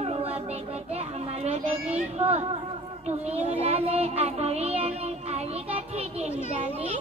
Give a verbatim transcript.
লোৱা বেগতে আমালৈ বেজি হ'ল তুমি ওলালে আদৰি আনিম আৰি কাঠি দিম জালি